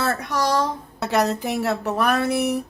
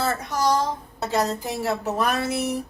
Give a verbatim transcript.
Art haul. I got a thing of bologna.